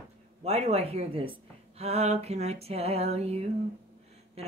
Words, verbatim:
Why do I hear this? How can I tell you